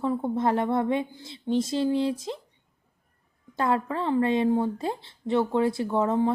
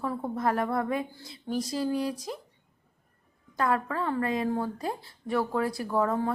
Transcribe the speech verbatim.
এখন খুব ভালোভাবে মিশিয়ে নিয়েছি। তারপরে আমরা এর মধ্যে যোগ করেছি গরম